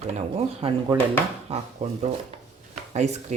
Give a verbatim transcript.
ನಾವು ಹಣ್ಣುಗಳೆಲ್ಲ ಹಾಕ್ಕೊಂಡು ice cream